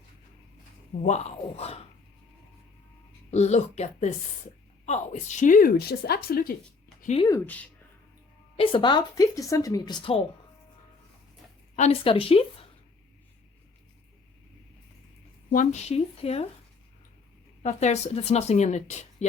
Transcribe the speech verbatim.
Wow. Look at this. Oh, it's huge. It's absolutely huge. It's about fifty centimeters tall. And it's got a sheath. One sheath here. But there's there's nothing in it yet.